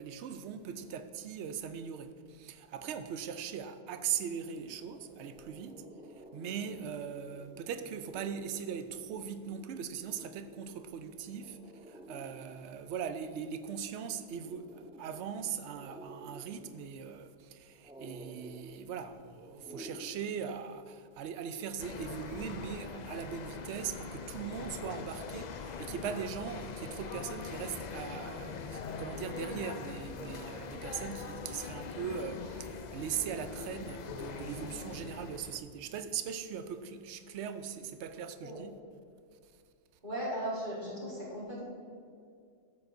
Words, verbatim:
les choses vont petit à petit euh, s'améliorer. Après, on peut chercher à accélérer les choses, aller plus vite, mais euh, peut-être qu'il ne faut pas aller, essayer d'aller trop vite non plus, parce que sinon ce serait peut-être contre-productif. Euh, voilà, les, les, les consciences avancent à, à un rythme et, euh, et voilà, il faut chercher à, à, les, à les faire évoluer, mais à la bonne vitesse pour que tout le monde soit embarqué et qu'il n'y ait pas des gens, qu'il y ait trop de personnes qui restent à, comment dire, derrière, des, des, des personnes qui, qui seraient un peu euh, laissées à la traîne de, de l'évolution générale de la société. Je ne sais, sais pas si je suis un peu cl je suis clair ou c'est pas clair ce que je dis. Ouais, alors je, je trouve que c'est complètement